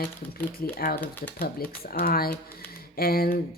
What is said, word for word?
completely out of the public's eye. And